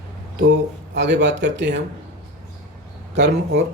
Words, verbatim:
तो आगे बात करते हैं हम कर्म और